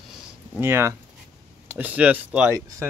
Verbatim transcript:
Yeah, it's just like